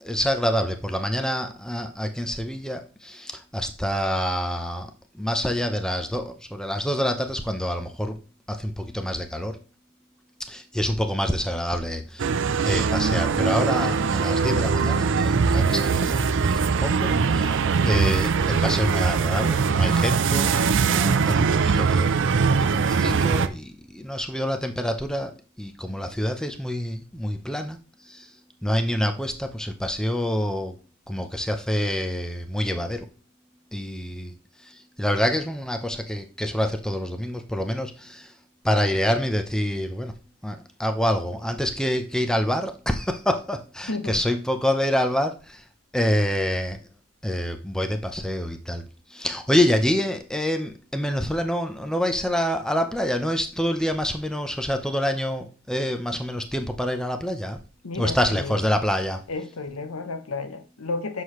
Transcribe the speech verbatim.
Es agradable. Por la mañana a- aquí en Sevilla hasta más allá de las dos, sobre las dos de la tarde es cuando a lo mejor hace un poquito más de calor y es un poco más desagradable eh, pasear. Pero ahora a las diez de la mañana, ya que se un poco, eh, el paseo es muy agradable, no hay gente, un poquito de- y no ha subido la temperatura y como la ciudad es muy, muy plana, no hay ni una cuesta, pues el paseo como que se hace muy llevadero. Y, y la verdad que es una cosa que, que suelo hacer todos los domingos, por lo menos para airearme y decir, bueno, ah, hago algo. Antes que, que ir al bar, que soy poco de ir al bar, eh, eh, voy de paseo y tal. Oye, y allí eh, en, en Venezuela no, no no vais a la, a la playa, ¿no es todo el día más o menos, o sea, todo el año eh, más o menos tiempo para ir a la playa? ¿O Mira, estás lejos de la playa? estoy lejos de la playa. Lo que te